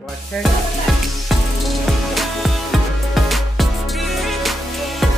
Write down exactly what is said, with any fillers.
Okay.